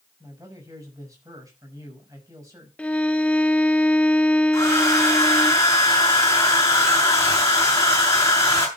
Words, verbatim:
My brother hears this first from you. I feel certain.